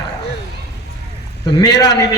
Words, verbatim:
तो मेरा